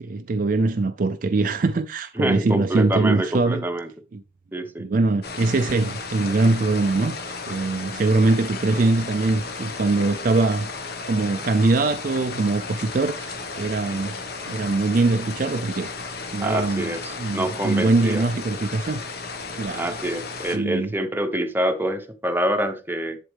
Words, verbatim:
que este gobierno es una porquería, por decirlo así. Completamente, completamente. Sí, sí. Bueno, ese es el, el gran problema, ¿no? Eh, seguramente tu presidente también, cuando estaba como candidato, como opositor, era, era muy lindo escucharlo porque así es, no convencía. Un buen diagnóstico de la situación. Claro. Así es, él, él siempre utilizaba todas esas palabras que